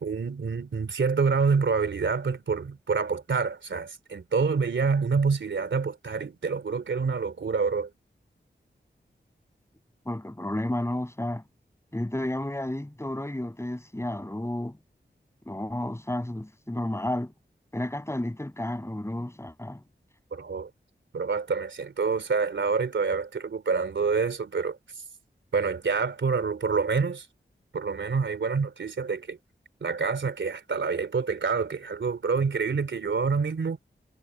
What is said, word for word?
un, un- un cierto grado de probabilidad pues, por, por apostar. O sea, en todo veía una posibilidad de apostar y te lo juro que era una locura, bro. Bueno, qué problema, ¿no? O sea, yo te veía muy adicto, bro, y yo te decía, bro, no, o sea, eso es normal. Era que hasta vendiste el carro, bro, o sea, Bro, bro, hasta me siento, o sea, es la hora y todavía me estoy recuperando de eso, pero bueno, ya por, por lo menos, por lo menos hay buenas noticias de que la casa, que hasta la había hipotecado, que es algo, bro, increíble que yo ahora mismo